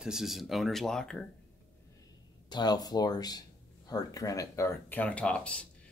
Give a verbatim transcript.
This is an owner's locker. Tile floors, hard granite or countertops.